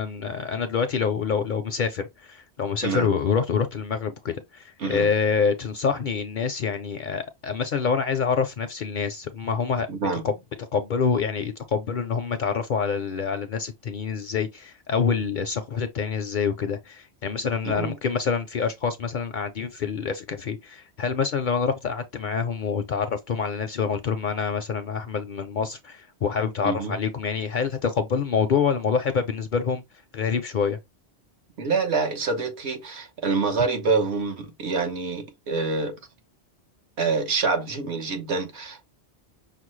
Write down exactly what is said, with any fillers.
انا أنا دلوقتي لو لو لو مسافر لو مسافر امم ورحت ورحت المغرب وكده. امم أه تنصحني الناس يعني أه مثلا لو انا عايز اعرف نفس الناس، هم هم نعم. بيتقب- بيتقبلوا يعني يتقبلوا ان هم يتعرفوا على ال... على الناس التانيين ازاي، او الثقافات التانية ازاي وكده. يعني مثلا انا امم ممكن مثلا في اشخاص مثلا قاعدين في ال... في كافيه، هل مثلا لو انا رحت قعدت معاهم وتعرفتهم على نفسي وقلت لهم انا مثلا احمد من مصر وحابب اتعرف امم عليكم، يعني هل هتقبلوا الموضوع ولا الموضوع هيبقى بالنسبة لهم غريب شوية؟ لا لا صديقي، المغاربة هم يعني آه، آه، شعب جميل جدا.